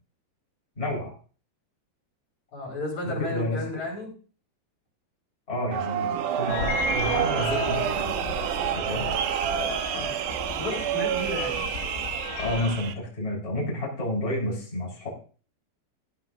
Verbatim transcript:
نوع. اه ده سبايدر مان بتبدأ والكلام ده مثلا يعني. اه يعني بص احتمالات كبيرة يعني. اه مثلا في احتمال ده ممكن حتى اونلاين بس مع صحاب.